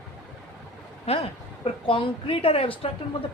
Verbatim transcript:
হ্যাঁ, কংক্রিট আর অ্যাবস্ট্রাক্টের মধ্যে